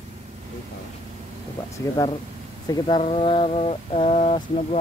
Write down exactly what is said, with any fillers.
Coba sekitar sekitar uh, sembilan puluh